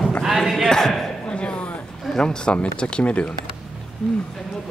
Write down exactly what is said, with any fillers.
平本さんめっちゃ決めるよね。うん